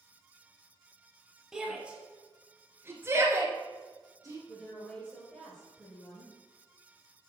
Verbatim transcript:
Damn it! Damn it! Wither away so fast, pretty one.